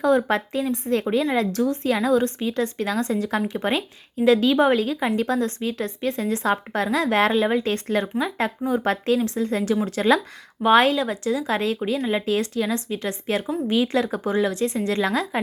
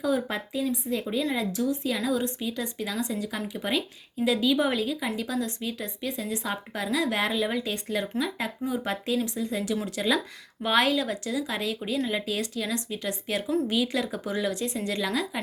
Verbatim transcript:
ஒரு பத்து நிமிஷம் செய்யக்கூடிய நல்ல ஜூஸியான ஒரு ஸ்வீட் ரெசிபி தாங்க செஞ்சு காமிக்க போகிறேன். இந்த தீபாவளிக்கு கண்டிப்பாக அந்த ஸ்வீட் ரெசிபியை செஞ்சு சாப்பிட்டு பாருங்கள். வேறு லெவல் டேஸ்ட்டில் இருக்குங்க. டக்குன்னு ஒரு பத்தே நிமிஷத்தில் செஞ்சு முடிச்சிடலாம். வாயில் வச்சதும் கரையக்கூடிய நல்ல டேஸ்டியான ஸ்வீட் ரெசிபியாக இருக்கும். வீட்டில் இருக்க பொருளை வச்சே செஞ்சிடலாங்க.